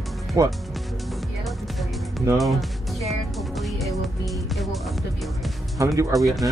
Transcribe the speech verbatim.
What? No. Share it. Hopefully, it will be. It will up the viewers. How many are we at now?